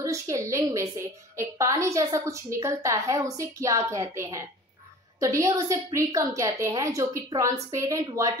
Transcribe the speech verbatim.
पुरुष के लिंग में से एक पानी जैसा कुछ निकलता है, उसे क्या कहते हैं? तो डियर, उसे प्रीकम कहते हैं, जो कि ट्रांसपेरेंट वाटर